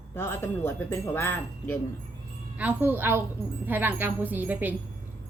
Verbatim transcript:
เราเอาตำรวจไปเป็นผู้บ้านเดี๋ยวเอาคือเอาไทยบ้านกัมพูชีไปเป็น